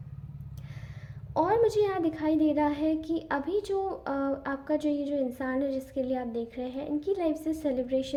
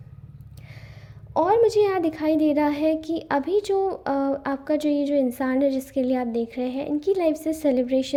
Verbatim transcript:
और मुझे यहाँ दिखाई दे रहा है कि अभी जो अ, आपका जो ये जो इंसान है जिसके लिए आप देख रहे हैं, इनकी लाइफ से सेलिब्रेशन